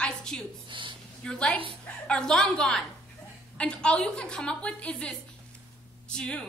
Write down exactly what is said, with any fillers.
ice cubes. Your legs are long gone. And all you can come up with is this June.